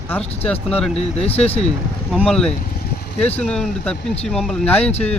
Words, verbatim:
Arrest చేస్తున్నారండి. దయచేసి మమ్మల్ని కేసు నుండి తప్పించి మమ్మల్ని న్యాయం చేయ